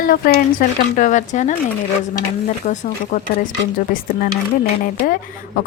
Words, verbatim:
Hello friends, welcome to our channel. నేను ఈరోజు మనందరి కోసం ఒక కొత్త రెసిపీని చూపిస్తున్నానండి. నేనైతే ఒక